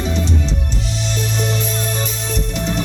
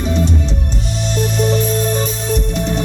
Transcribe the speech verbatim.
(no speech)